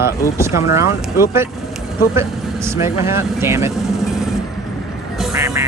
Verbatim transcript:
Uh, oops coming around. Oop it. Poop it. Smegma hat. Damn it.